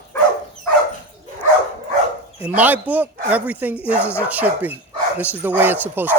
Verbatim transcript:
In my book, everything is as it should be. This is the way it's supposed to be.